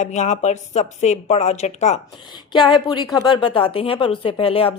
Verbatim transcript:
अब यहाँ पर सबसे बड़ा झटका क्या है पूरी खबर बताते हैं, पर उससे पहले आप